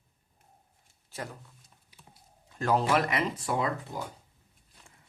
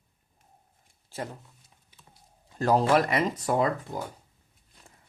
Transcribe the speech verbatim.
चलो long wall and short wall.